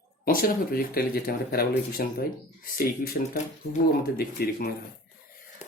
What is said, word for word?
Motion of এ প্রজেক্টাইলে যেটা আমরা parabola equation পাই, সেই ইকুয়েশনটা হুবহু আমাদের দেখতে এরকমই হয়।